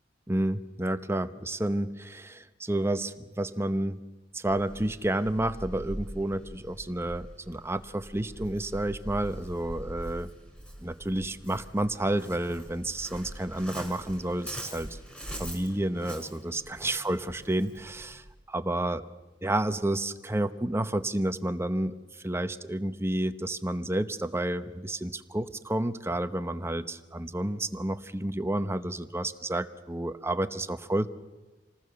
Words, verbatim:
Mhm. Ja klar, ist dann so was, was man zwar natürlich gerne macht, aber irgendwo natürlich auch so 'ne so 'ne Art Verpflichtung ist, sage ich mal. Also, äh, natürlich macht man's halt, weil wenn's sonst kein anderer machen soll, es ist halt Familie, ne? Also, das kann ich voll verstehen. Aber ja, also, das kann ich auch gut nachvollziehen, dass man dann vielleicht irgendwie dass man selbst dabei 'n bisschen zu kurz kommt, grade wenn man halt ansonsten auch noch viel um die Ohren hat. Also, du hast gesagt, du arbeitest auch Voll